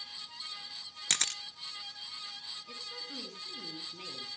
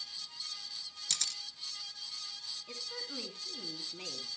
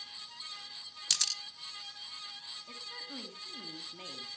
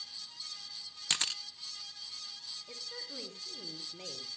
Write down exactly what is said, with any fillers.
It certainly seems made